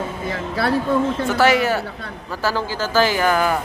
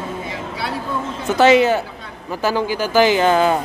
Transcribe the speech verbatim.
Ayan, galing po ho siya. So tay, uh, matanong kita tay, uh,